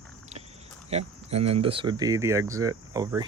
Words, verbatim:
Yeah, and then this would be the exit over